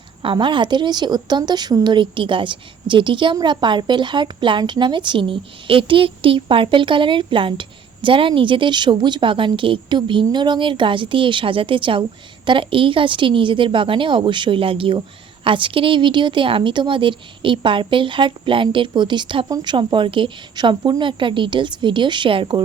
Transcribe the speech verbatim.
আমার হাতে রয়েছে অত্যন্ত সুন্দর একটি গাছ, যেটিকে আমরা পার্পেল হার্ট প্লান্ট নামে চিনি। এটি একটি পার্পেল কালারের প্লান্ট। যারা নিজেদের সবুজ বাগানকে একটু ভিন্ন রঙের গাছ দিয়ে সাজাতে চাও, তারা এই গাছটি নিজেদের বাগানে অবশ্যই লাগিও। আজকের এই ভিডিওতে আমি তোমাদের এই পার্পেল হার্ট প্ল্যান্টের প্রতিস্থাপন সম্পর্কে সম্পূর্ণ একটা ডিটেলস ভিডিও শেয়ার করব।